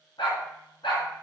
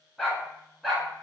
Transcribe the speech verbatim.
(no speech)